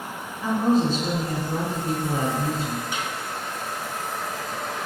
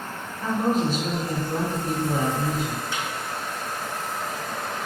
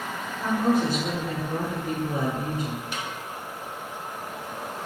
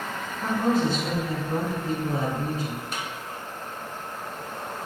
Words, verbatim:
How Moses went in front of you for our beauty.